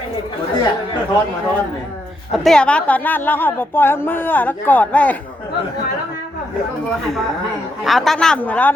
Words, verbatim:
เตี้ยมาทอนมาทอนเลยเตี้ยว่าตอนนั้นเราหอบปล่อยมือแล้วกอดไว้เอาตั้งน้ำแล้ว